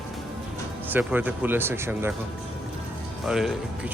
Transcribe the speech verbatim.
সেপোয়েতে ফুলের সেকশন দেখো, আর কিছু